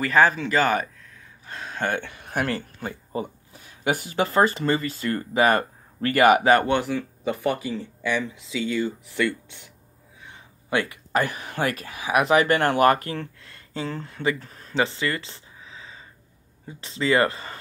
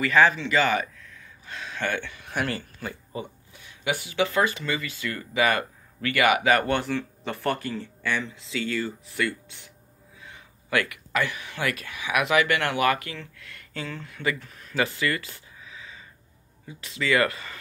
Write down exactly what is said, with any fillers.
We haven't got, uh, I mean, wait, hold on. This is the first movie suit that we got that wasn't the fucking M C U suits. Like, I, like, as I've been unlocking in the, the suits, it's the, uh,